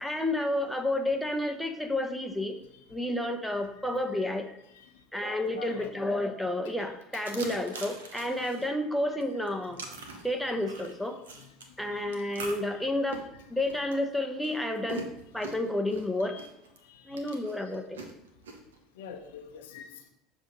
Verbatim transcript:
And uh, about data analytics, it was easy. We learned uh, Power B I and little bit about uh, yeah Tabula also. And I've done course in uh, data analyst also. And uh, in the data analyst only, I have done Python coding more. I know more about it. Yeah, yes, yes.